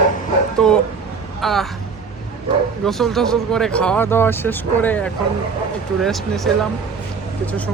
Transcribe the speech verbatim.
তো আহ গোসল টোসল করে খাওয়া দাওয়া শেষ করে এখন একটু রেস্ট নিয়েছিলাম কিছু সময়।